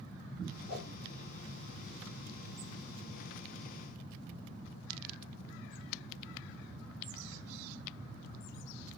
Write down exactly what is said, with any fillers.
(no speech)